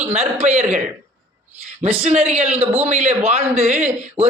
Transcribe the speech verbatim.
நற்பெயர்கள். மிஷனரிகள் இந்த பூமியிலே வாழ்ந்து ஒரு